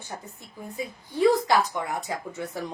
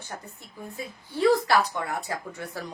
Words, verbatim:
সাথে সিকোয়েন্সের হিউজ কাজ করা আছে আপু ড্রেসের